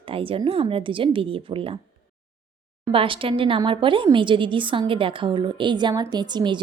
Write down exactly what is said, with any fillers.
তাই জন্য আমরা দুজন বেরিয়ে পড়লাম। বাস স্ট্যান্ডে নামার পরে মেজো দিদির সঙ্গে দেখা হলো। এই যে আমার পেঁচি মেজো